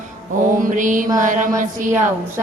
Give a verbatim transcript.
ओम ह्रीं रमसि